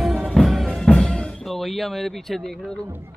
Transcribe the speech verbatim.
तो भैया मेरे पीछे देख रहे हो तुम,